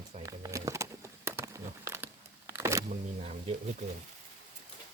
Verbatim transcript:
ใส่กันเลยเนาะมันมีน้ำเยอะเหลือเกิน